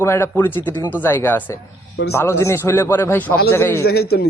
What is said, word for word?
একটা পরিচিতির কিন্তু জায়গা আছে। ভালো জিনিস হইলে পরে ভাই সব জায়গায়